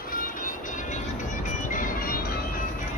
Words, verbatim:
(no speech)